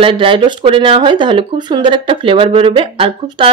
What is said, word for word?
dry roast করে নেওয়া হয় তাহলে খুব সুন্দর একটা ফ্লেভার বেরোবে আর খুব